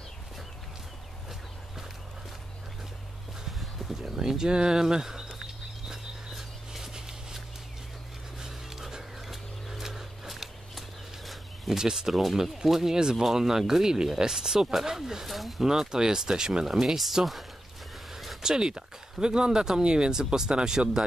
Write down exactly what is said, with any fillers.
Idziemy, idziemy. Gdzie strumyk płynie zwolna, grill jest, super. No to jesteśmy na miejscu. Czyli tak, wygląda to mniej więcej, postaram się oddalić.